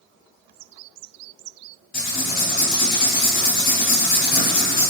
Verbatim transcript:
(no speech)